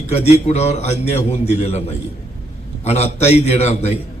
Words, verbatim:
कधी कुणावर अन्याय होऊन दिलेला नाही आणि आत्ताही देणार नाही.